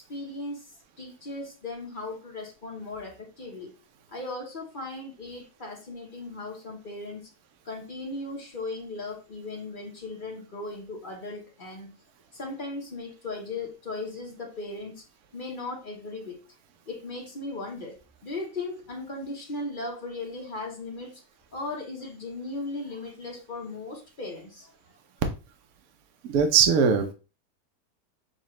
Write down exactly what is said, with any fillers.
Experience teaches them how to respond more effectively. I also find it fascinating how some parents continue showing love even when children grow into adult and sometimes make choices, choices the parents may not agree with. It makes me wonder, do you think unconditional love really has limits or is it genuinely limitless for most parents? That's a